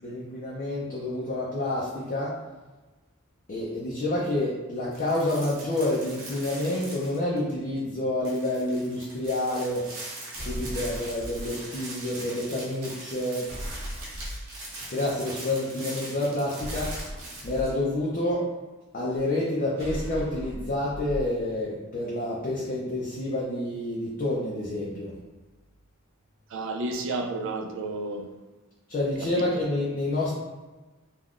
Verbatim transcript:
dell'inquinamento dovuto alla plastica, e diceva che la causa maggiore di inquinamento non è l'utilizzo a livello industriale del figlio, delle cannucce, grazie allo scopo dell'inquinamento della plastica, ma era dovuto alle reti da pesca utilizzate per la pesca intensiva di, di tonni, ad esempio. Ah, lì si apre un altro... Cioè diceva che nei, nei nostri...